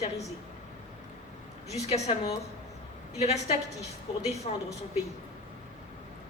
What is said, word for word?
militarisé. Jusqu'à sa mort, il reste actif pour défendre son pays.